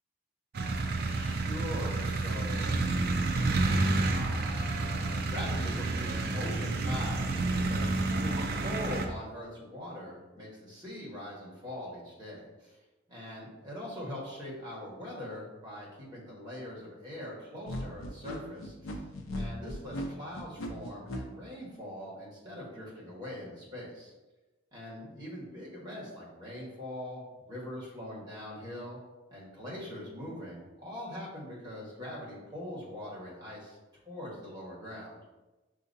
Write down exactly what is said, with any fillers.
Pull on Earth's water makes the sea rise and fall each day. And it also helps shape our weather by keeping the layers of air close to Earth's surface. And this lets clouds form and rain fall instead of drifting away into space. And even big events like rainfall, rivers flowing downhill, and glaciers moving all happen because gravity pulls water and ice towards the lower ground.